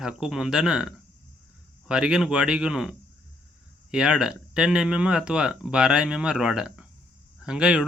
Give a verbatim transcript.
ಹಾಕು ಮುಂದನ ಹೊರಗಿನ ಗೋಡೆಗೂ ಎರಡು ಟೆನ್ ಎಮ್ ಎಮ್ ಅಥವಾ ಬಾರ ಎಮ್ ಎಮ್ ರೋಡ ಹಂಗೆ